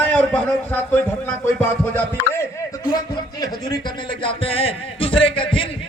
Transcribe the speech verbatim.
और बहनों के साथ कोई घटना कोई बात हो जाती है तो तुरंत हम हजूरी करने लग जाते हैं। दूसरे का दिन